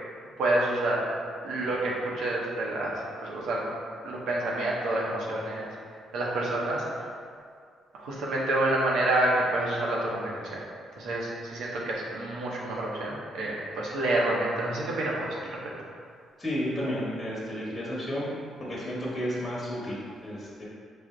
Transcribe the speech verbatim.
puedas usar lo que escuches de las, pues, o sea, los pensamientos, emociones de las personas, justamente de una manera que puedes usarla a tu comunicación. Entonces, sí siento que es mucho mejor opción, eh, pues leer realmente. No sé qué opinas vos al respecto. Sí, yo también este, elegiría esa opción porque siento que es más útil. Este,